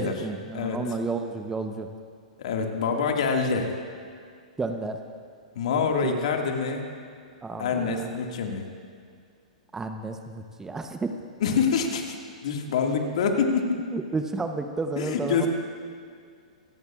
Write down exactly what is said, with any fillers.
Evet. Onlar yolcu yolcu. Evet, baba geldi. Gönder. Mauro Icardi mi? Aa. Ernest Muçi mi? Ernest Muçi ya. Düşmanlıktan. Düşmanlıkta sanırım. Göz...